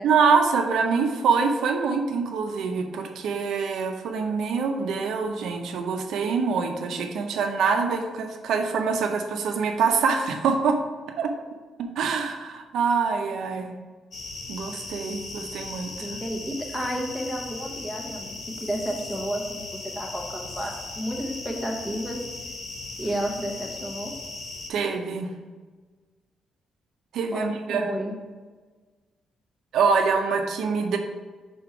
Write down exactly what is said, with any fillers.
Nossa, pra mim foi, foi muito, inclusive, porque eu falei, meu Deus, gente, eu gostei muito. Achei que não tinha nada a ver com a com a informação que as pessoas me passaram. Ai, ai, gostei, gostei muito. Entendi. E t- aí teve alguma viagem, amigo, que te decepcionou, assim, que você tava colocando lá muitas expectativas e ela te decepcionou? Teve, teve, Qual amiga. foi? Olha, uma que me